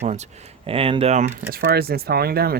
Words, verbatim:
ones. And um, as far as installing them,